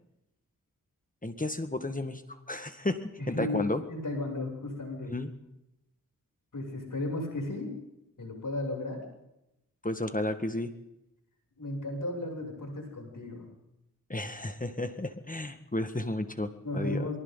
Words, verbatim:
¿En qué ha sido potencia México? ¿En En taekwondo? taekwondo, justamente. Ujú. Pues esperemos que sí, que lo pueda lograr. Pues ojalá que sí. Me encantó hablar de deportes contigo. Cuídate mucho. Nos vemos. Adiós.